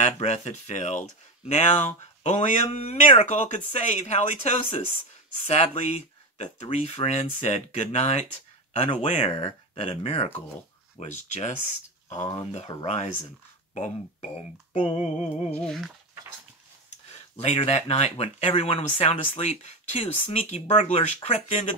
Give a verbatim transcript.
bad breath had failed. Now, only a miracle could save Halitosis. Sadly, the three friends said goodnight, unaware that a miracle was just on the horizon. Boom, boom, boom. Later that night, when everyone was sound asleep, two sneaky burglars crept into